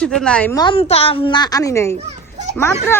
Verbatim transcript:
নাই মম তো না আনি নাই মাত্র